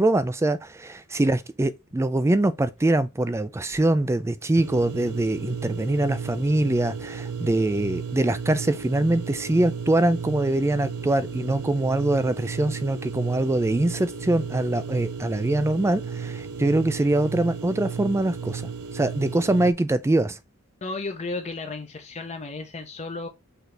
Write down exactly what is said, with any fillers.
roban. O sea, si las, eh, los gobiernos partieran por la educación desde chicos, desde intervenir a las familias, de, de las cárceles, finalmente sí actuaran como deberían actuar y no como algo de represión, sino que como algo de inserción a la, eh, a la vida normal, yo creo que sería otra, otra forma de las cosas. O sea, de cosas más equitativas. No, yo creo que la reinserción la merecen solo